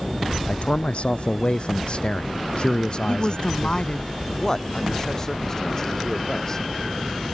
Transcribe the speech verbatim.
I tore myself away from the staring, curious eyes. He was delighted. What, under such circumstances, would you advise?